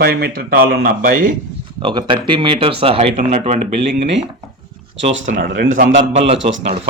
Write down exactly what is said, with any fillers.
Five metre tall ఉన్న అబ్బాయి ఒక థర్టీ మీటర్స్ హైట్ ఉన్నటువంటి బిల్డింగ్ని చూస్తున్నాడు. రెండు సందర్భాల్లో చూస్తున్నాడు.